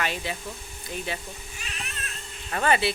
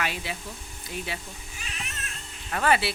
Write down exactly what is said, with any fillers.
এই দেখো এই দেখো আবার দেখ